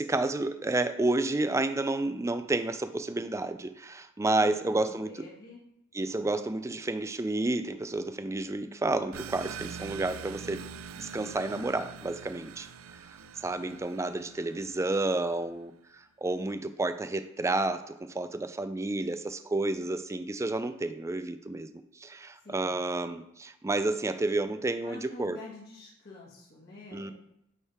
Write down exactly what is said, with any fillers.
caso, eh, hoje ainda não não tenho essa possibilidade, mas eu gosto muito isso, eu gosto muito de Feng Shui, tem pessoas do Feng Shui que falam que o quarto tem que ser um lugar pra você descansar e namorar, basicamente, sabe. Então nada de televisão, ou muito porta-retrato com foto da família, essas coisas, assim, que isso eu já não tenho, eu evito mesmo. Sim. Hã, mas assim, a T V eu não tenho Mais onde um pôr. lugar de descanso, né. Hum.